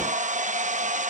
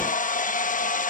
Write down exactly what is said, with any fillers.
(no speech)